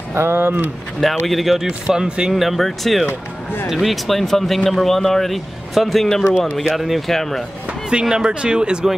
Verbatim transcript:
Um, now we get to go do fun thing number two. Did we explain fun thing number one already? Fun thing number one, we got a new camera. Thing number two is going